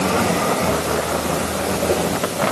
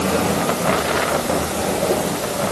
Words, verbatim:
(no speech)